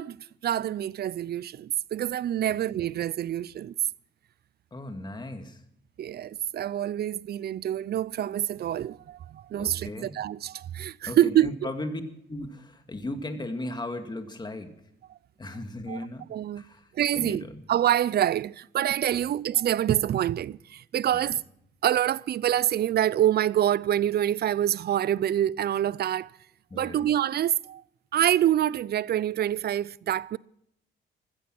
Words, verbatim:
Rather make resolutions because I've never made resolutions. Oh, nice. Yes, I've always been into no promise at all, no strings Okay. attached. Okay, then probably you you can tell me how it looks like. You know, Uh, if you Crazy, don't. a wild ride. But I tell you, it's never disappointing because a lot of people are saying that, oh my God, twenty twenty-five was horrible and all of that. But to Right. be honest, I do not regret twenty twenty-five that much.